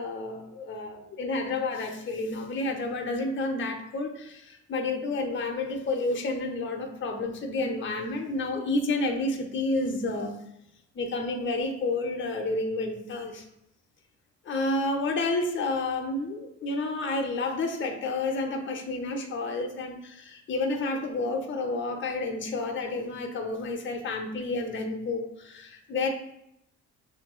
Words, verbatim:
uh, uh, in Hyderabad actually. Normally, Hyderabad doesn't turn that cold, but due to environmental pollution and a lot of problems with the environment, now each and every city is uh, becoming very cold uh, during winters. Uh, what else? Um, you know, I love the sweaters and the pashmina shawls, and even if I have to go out for a walk, I'd ensure that you know I cover myself amply and then go wear